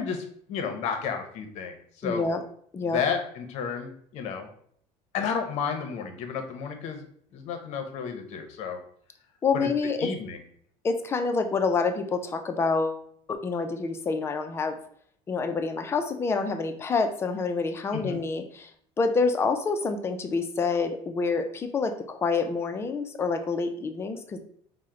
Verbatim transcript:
just, you know, knock out a few things. So Yep, yep. that in turn, you know, and I don't mind the morning, giving up the morning because there's nothing else really to do. So, Well, but it's maybe the it's evening. it's kind of like what a lot of people talk about. You know, I did hear you say, you know, I don't have, you know, anybody in my house with me. I don't have any pets. I don't have anybody hounding Mhm. me. But there's also something to be said where people like the quiet mornings or like late evenings because